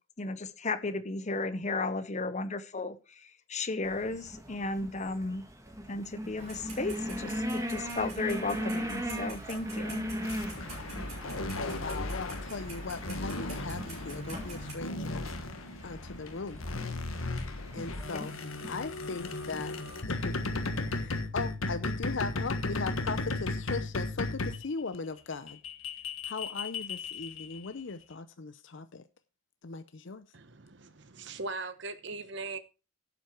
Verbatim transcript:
you know, just happy to be here and hear all of your wonderful shares and um, and to be in this space. It just it just felt very welcoming. So thank you. Well, I'll tell you what, we're happy to have you here. Don't be a stranger uh, to the room. And so I think that, oh, I, we do have, oh, we have Prophetess Trisha. So good to see you, woman of God. How are you this evening? And what are your thoughts on this topic? The mic is yours. Wow, good evening.